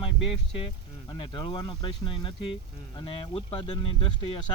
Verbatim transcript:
best છે અને ઢળવાનો પ્રશ્ન નથી અને ઉત્પાદનની દ્રષ્ટિએ